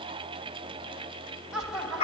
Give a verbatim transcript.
(no speech)